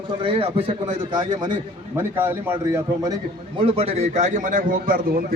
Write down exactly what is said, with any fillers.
ಅಂತಂದ್ರೆ ಅಪಶಕನ ಇದು ಕಾಗೆ ಮನೆ ಮನೆ ಖಾಲಿ ಮಾಡ್ರಿ ಅಥವಾ ಮನೆಗೆ ಮುಳ್ಳು ಬಡಿರಿ ಕಾಗೆ ಮನೆಗೆ ಹೋಗ್ಬಾರ್ದು ಅಂತ